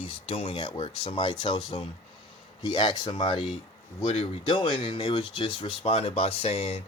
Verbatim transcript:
he's doing at work. Somebody tells him, he asked somebody, what are we doing? And they was just responded by saying,